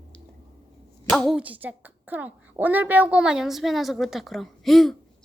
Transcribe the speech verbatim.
아우 진짜 크롱 오늘 배우고만 연습해놔서 그렇다 크롱. 에휴.